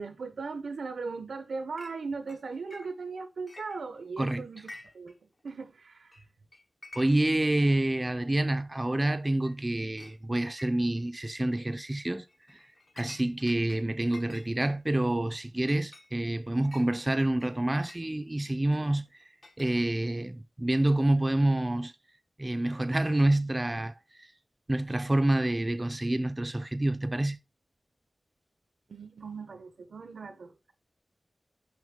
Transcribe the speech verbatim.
Después todos empiezan a preguntarte, va, y no te salió lo que tenías pensado. Y correcto. Oye, Adriana, ahora tengo que, voy a hacer mi sesión de ejercicios, así que me tengo que retirar, pero si quieres eh, podemos conversar en un rato más y, y seguimos eh, viendo cómo podemos eh, mejorar nuestra, nuestra forma de, de conseguir nuestros objetivos, ¿te parece? Sí, pues me parece, todo el rato.